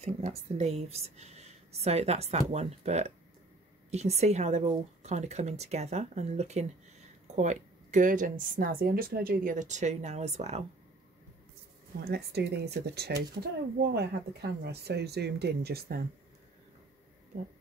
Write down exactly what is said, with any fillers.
I think that's the leaves. So that's that one, but you can see how they're all kind of coming together and looking quite good and snazzy. I'm just going to do the other two now as well. Right, let's do these other two. I don't know why I had the camera so zoomed in just then, but